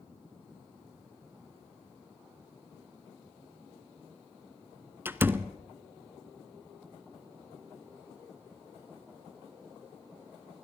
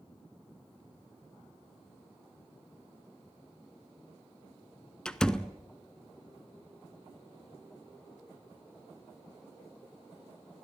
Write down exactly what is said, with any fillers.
(no speech)